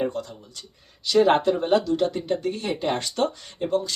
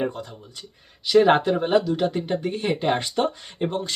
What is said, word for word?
এর কথা বলছি। সে রাতের বেলা দুইটা তিনটার দিকে হেঁটে আসতো এবং